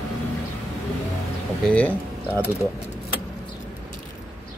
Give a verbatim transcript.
Oke, kita tutup.